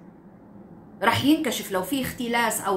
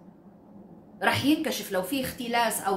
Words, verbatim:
رح ينكشف لو في اختلاس أو